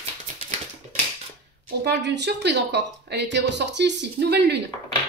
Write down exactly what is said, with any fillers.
On parle d'une surprise encore. Elle était ressortie ici. Nouvelle lune.